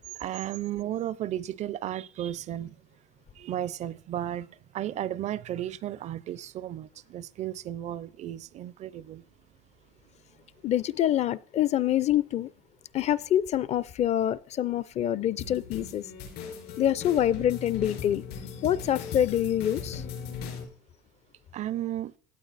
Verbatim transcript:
I'm more of a digital art person myself, but I admire traditional artists so much. The skills involved is incredible. Digital art is amazing too. I have seen some of your some of your digital pieces. They are so vibrant and detailed. What software do you use? I'm